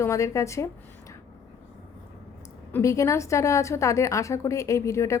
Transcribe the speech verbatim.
তোমাদের কাছে। বিগিনার্স যারা আছো তাদের আশা করি এই ভিডিওটা